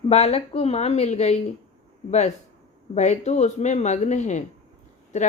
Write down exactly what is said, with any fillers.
बालक को माँ मिल गई, बस भय तो उसमें मग्न है।